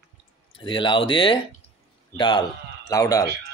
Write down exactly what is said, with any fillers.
এদিকে লাউ দিয়ে ডাল, লাউ ডাল।